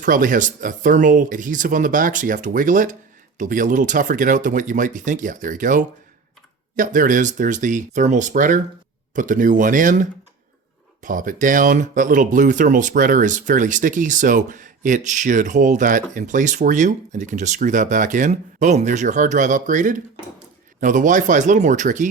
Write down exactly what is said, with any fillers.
probably has a thermal adhesive on the back, so you have to wiggle it. It'll be a little tougher to get out than what you might be thinking. Yeah, there you go. Yeah, there it is. There's the thermal spreader. Put the new one in, pop it down. That little blue thermal spreader is fairly sticky, so it should hold that in place for you. And you can just screw that back in. Boom, there's your hard drive upgraded. Now the Wi-Fi is a little more tricky.